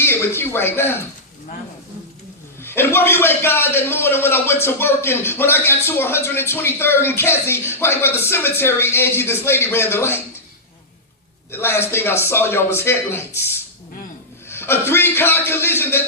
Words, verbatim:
here with you right now. And where you at, God, that morning when I went to work and when I got to one hundred twenty-third and Kesey, right by the cemetery, Angie, this lady ran the light. The last thing I saw, y'all, was headlights. A three-car collision that